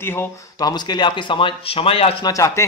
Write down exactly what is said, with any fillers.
हो तो हम उसके लिए आपकी क्षमा याचना चाहते हैं।